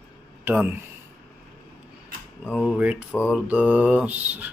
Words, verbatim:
Done. Now wait for the